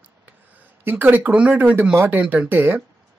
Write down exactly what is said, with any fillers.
ఇంకా ఇక్కడ ఉన్నటువంటి మాట ఏంటంటే